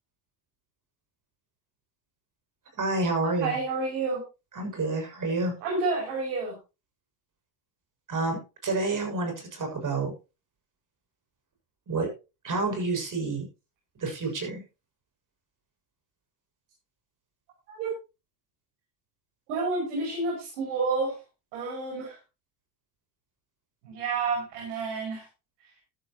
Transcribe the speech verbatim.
Hi, how are you? Hi, how are you? I'm good. How are you? I'm good. How are you? Um, today I wanted to talk about what, how do you see the future? Well, I'm finishing up school. Um, yeah, and then